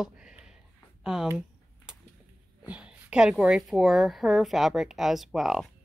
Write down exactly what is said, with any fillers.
um, category for her fabric as well.